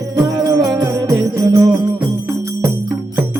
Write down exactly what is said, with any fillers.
દેશનો